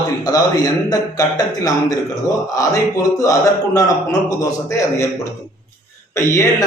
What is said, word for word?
அதாவது எந்த கட்டத்தில் அமர்ந்திருக்கிறதோ அதை பொறுத்து அதற்குண்டான புணர்ப்பு தோஷத்தை அது ஏற்படுத்தும். இப்போ ஏழுல